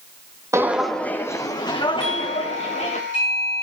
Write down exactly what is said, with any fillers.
(no speech)